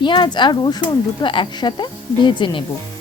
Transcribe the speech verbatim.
পেঁয়াজ আর রসুন দুটো একসাথে ভেজে নেব।